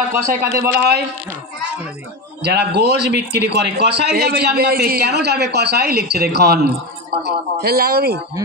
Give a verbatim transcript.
কসাই কাদের বলা হয়? যারা গোশ বিক্রি করে। কসাই যাবে জান্নাতে, কেন যাবে কসাই লিখছে দেখুন।